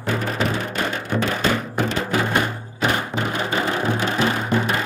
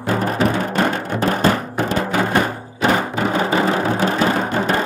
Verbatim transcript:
(no speech)